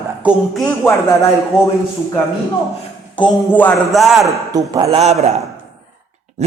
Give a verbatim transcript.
¿Con qué guardará el joven su camino? Con guardar tu palabra.